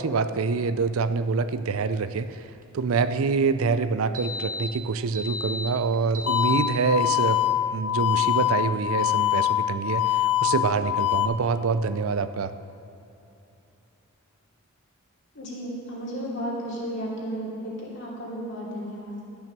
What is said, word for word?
अच्छी बात कही है दो जो आपने बोला कि धैर्य रखें, तो मैं भी धैर्य बनाकर रखने की कोशिश ज़रूर करूँगा और उम्मीद है इस जो मुसीबत आई हुई है, इसमें पैसों की तंगी है, उससे बाहर निकल पाऊँगा। बहुत-बहुत धन्यवाद आपका। जी, अ, मुझे भी बहुत खुशी हुई आपकी मदद करके। आपका भी बहुत धन्यवाद।